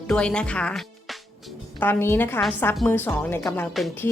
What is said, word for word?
ด้วยนะคะตอนนี้นะคะซับมือสองเนี่ยกำลังเป็นที่